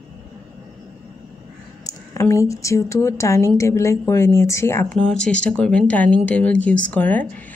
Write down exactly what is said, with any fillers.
আমি যেহেতু টার্নিং টেবিলে করে নিয়েছি, আপনারা চেষ্টা করবেন টার্নিং টেবিল ইউজ করার।